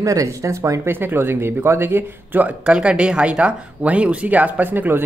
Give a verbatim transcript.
resistance point पे इसने closing the, because देखिए जो कल का डे हाई था वहीं उसी के आसपास इसने क्लोजिंग